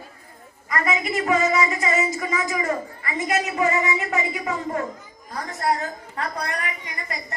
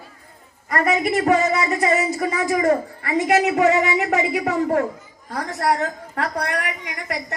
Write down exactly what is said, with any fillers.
ఆఖరికి నీ పొరగారితో చదివించుకున్నావు చూడు, అందుకే నీ పొరగాన్ని బడికి పంపు. అవును సారు, మా పొరగాడిని నేను పెద్ద